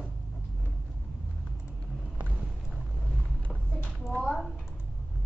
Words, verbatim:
Six one.